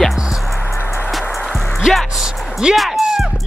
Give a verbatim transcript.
Yes. Yes. Yes.